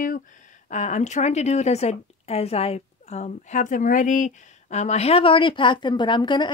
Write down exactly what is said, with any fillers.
Uh, I'm trying to do it as I as I um, have them ready. Um, I have already packed them, but I'm gonna